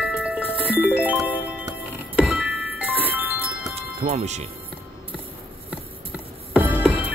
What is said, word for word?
Come on, machine.